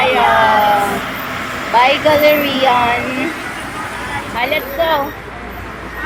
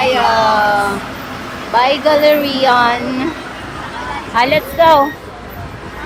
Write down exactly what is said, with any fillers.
Ay, uh, bye Galerian. Ah, let's go.